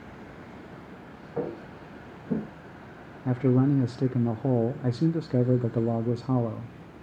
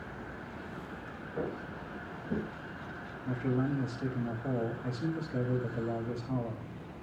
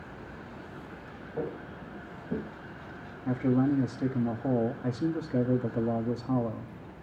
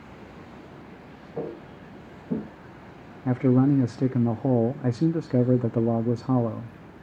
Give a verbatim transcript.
After running a stick in the hole, I soon discovered that the log was hollow.